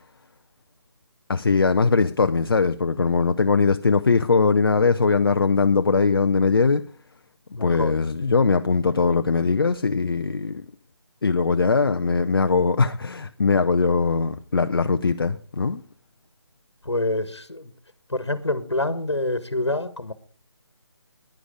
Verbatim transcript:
Así, además brainstorming, ¿sabes? Porque como no tengo ni destino fijo ni nada de eso, voy a andar rondando por ahí a donde me lleve, Mejor. pues yo me apunto todo lo que me digas y, y luego ya me, me hago, me hago yo la, la rutita, ¿no? Pues, por ejemplo, en plan de ciudad, como